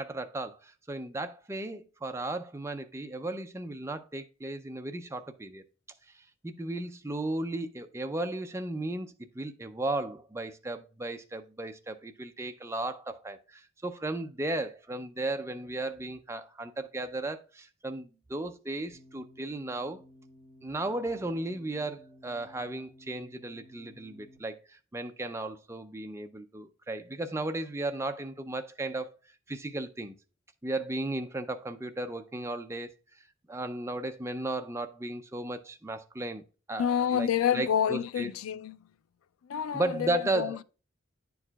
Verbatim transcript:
matter at all. So in that way, for our humanity, evolution will not take place in a very shorter period. It will slowly e- evolution means it will evolve by step by step by step. It will take a lot of time. So from there from there when we are being hunter gatherer, from those days to till now, nowadays only we are uh, having changed a little little bit, like men can also being able to cry, because nowadays we are not into much kind of physical things. We are being in front of computer working all days, and nowadays men are not being so much masculine, uh, No, like they were like those going to days. gym. No, no, But they that were uh, going.